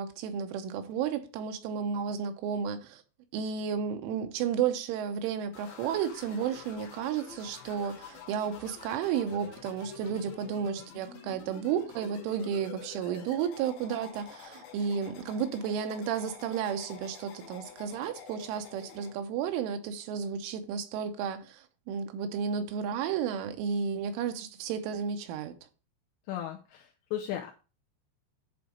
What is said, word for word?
активно в разговоре, потому что мы мало знакомы. И м, чем дольше время проходит, тем больше мне кажется, что я упускаю его, потому что люди подумают, что я какая-то бука, и в итоге вообще уйдут э, куда-то. И как будто бы я иногда заставляю себя что-то там сказать, поучаствовать в разговоре, но это все звучит настолько м, как будто ненатурально, и мне кажется, что все это замечают. Так. Слушай,